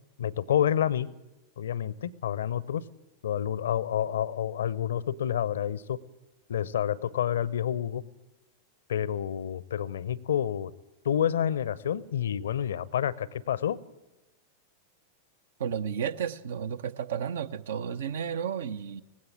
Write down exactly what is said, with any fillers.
me tocó verla a mí, obviamente, habrán otros, o a, a, a, a algunos otros les habrá visto, les habrá tocado ver al viejo Hugo, pero, pero México tuvo esa generación y bueno, ya para acá, ¿qué pasó? Con los billetes, lo, lo que está pasando, que todo es dinero y